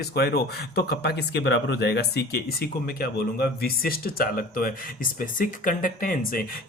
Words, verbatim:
Square हो तो kappa किसके बराबर हो जाएगा, सी के। इसी को मैं क्या बोलूंगा, विशिष्ट चालकत्व है, स्पेसिफिक कंडक्टेंस है।